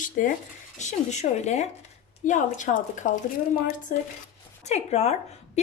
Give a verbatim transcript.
İşte şimdi şöyle yağlı kağıdı kaldırıyorum artık. Tekrar bir